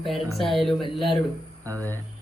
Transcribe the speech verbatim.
Parents ആയാലും എല്ലാവരോടും. അതെ.